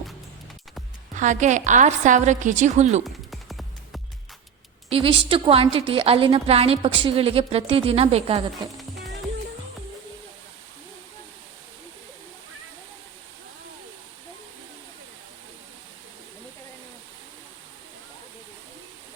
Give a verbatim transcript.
ಹಾಗೆ ಆರು ಸಾವಿರ ಕೆ ಜಿ ಹುಲ್ಲು. ಇವಿಷ್ಟು ಕ್ವಾಂಟಿಟಿ ಅಲ್ಲಿನ ಪ್ರಾಣಿ ಪಕ್ಷಿಗಳಿಗೆ ಪ್ರತಿದಿನ ಬೇಕಾಗುತ್ತೆ.